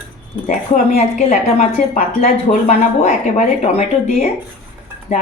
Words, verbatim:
দেখো আমি আজকে ল্যাটা মাছের পাতলা ঝোল বানাবো একেবারে টমেটো দিয়ে।